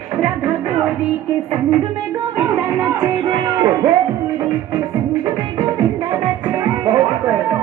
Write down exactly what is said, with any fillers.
राधा गौरी के संग में गोविंदा नचे रे, गौरी के संग में गोविंदा नचे।